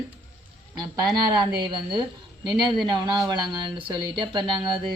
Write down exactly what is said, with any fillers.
பதினாறாம் தேதி வந்து நினைவு தின உணவு வழங்கல்னு சொல்லிட்டு அப்போ நாங்கள் அது